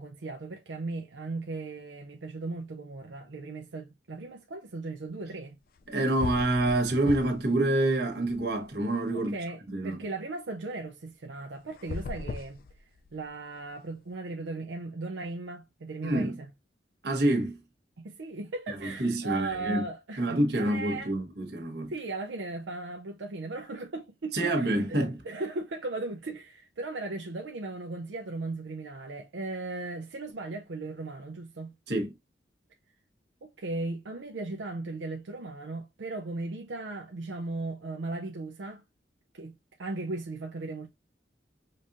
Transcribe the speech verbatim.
consigliato perché a me anche mi è piaciuto molto Gomorra. Le prime sta- la prima, quante stagioni sono? Due o tre? Eh no, eh, secondo me ne ha fatte pure anche quattro, ma non ricordo Ok, esattamente, perché no. la prima stagione ero ossessionata. A parte che lo sai che la pro- una delle protagonisti è Donna Imma, è del mio Mm. paese. Ah sì, Eh sì. è fortissima lei, eh. Eh, Eh, ma tutti erano forti, eh, tutti erano forti. sì, alla fine fa una brutta fine, però Sì, comunque, vabbè. come tutti. Però mi era piaciuta, quindi mi avevano consigliato Romanzo Criminale. Eh, se non sbaglio è quello in romano, giusto? Sì. Ok, a me piace tanto il dialetto romano, però come vita, diciamo, eh, malavitosa, che anche questo ti fa capire molto